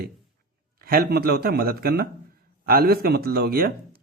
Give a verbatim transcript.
Help मतलब होता है मदद करना। ऑलवेज का मतलब हो गया